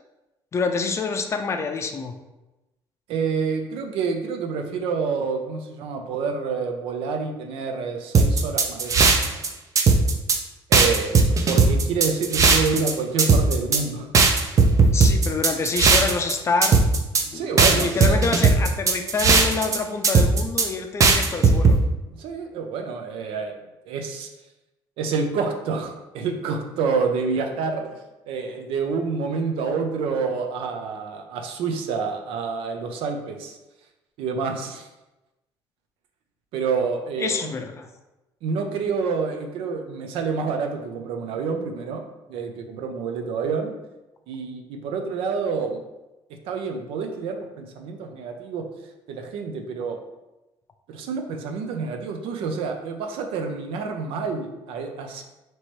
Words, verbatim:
Durante seis horas vas a estar mareadísimo. Eh, creo que, creo que prefiero, ¿cómo se llama? Poder eh, volar y tener eh, seis horas mareado. Eh, porque quiere decir que puedo ir a cualquier parte del mundo. Sí, pero durante seis horas vas a estar... Sí, bueno. Literalmente vas a aterrizar en la otra punta del mundo y irte directo al suelo. Sí, bueno, eh, es, es el costo, el costo de viajar eh, de un momento a otro a, a Suiza, a los Alpes y demás. Pero... Eh, Eso es verdad. No creo, creo que me sale más barato que comprarme un avión primero, eh, que comprarme un boleto de avión. Y, y por otro lado, está bien, podés leer los pensamientos negativos de la gente, pero, pero son los pensamientos negativos tuyos. O sea, vas a terminar mal.